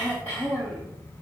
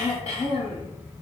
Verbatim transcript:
Ahem.